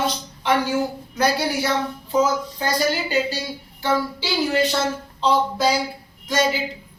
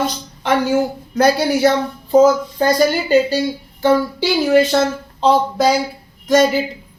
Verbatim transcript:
a new mechanism for facilitating continuation of bank credit